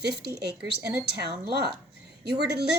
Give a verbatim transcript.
fifty acres in a town lot. You were to live